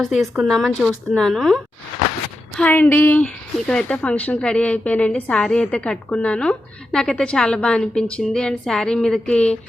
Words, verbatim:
తీసుకుందామని చూస్తున్నాను. హాయ్ అండి, ఇక్కడైతే ఫంక్షన్కి రెడీ అయిపోయానండి. శారీ అయితే కట్టుకున్నాను. నాకైతే చాలా బాగా అనిపించింది. అండ్ శారీ మీదకి